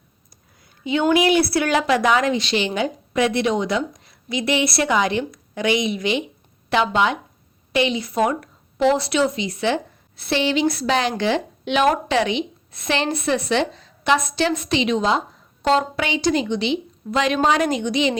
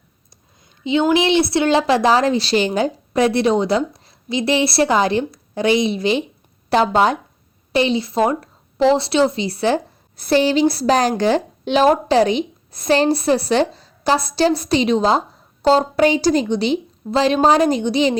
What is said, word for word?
union ലിസ്റ്റിലുള്ള പ്രധാന വിഷയങ്ങൾ പ്രതിരോധം, വിദേശകാര്യം, റെയിൽവേ, തപാൽ, telephone, post office, savings bank, lottery, census, customs തീരുവ, കോർപ്പറേറ്റ് നികുതി, വരുമാന നികുതി എന്നിവ